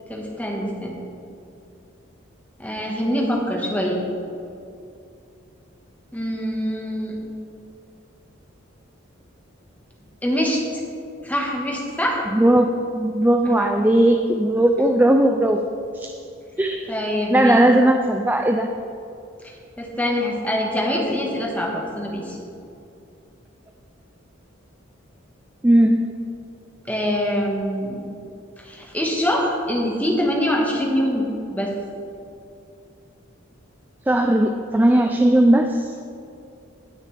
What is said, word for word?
طب استني استني آه خليني افكر شويه. مم. المشت صح، المشت صح. برافو برافو عليك، برافو برافو برافو. طيب لا لا لازم اكسب بقى. ايه ده؟ استني هسألك، يعني تسألني أسئلة صعبة بس أنا بيش. امم آم، ايه الشهر اللي فيه تمانية وعشرين يوم بس؟ شهر ثمانية وعشرين يوم بس؟